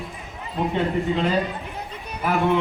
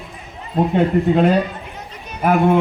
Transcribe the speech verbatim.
ಮುಖ್ಯ ಅತಿಥಿಗಳೇ ಹಾಗೂ